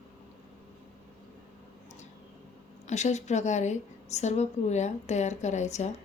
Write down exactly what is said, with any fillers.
अशाच प्रकारे सर्व पोळ्या तयार करायच्या.